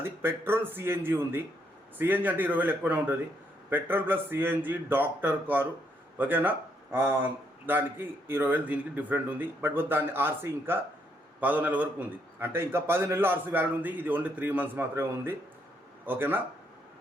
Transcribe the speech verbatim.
అది petrol CNG ఉంది. CNG అంటే ఇరవై వేలు ఎక్కువనే ఉంటుంది. Petrol plus CNG doctor car ఓకేనా. దానికి ఇరవై వేలు దీనికి డిఫరెంట్ ఉంది. బట్ దాని ఆర్సీ ఇంకా పదో నెలల వరకు ఉంది. అంటే ఇంకా పది నెలలు ఆర్సీ వ్యాలిడ్ ఉంది. ఇది ఓన్లీ త్రీ మంత్స్ మాత్రమే ఉంది ఓకేనా.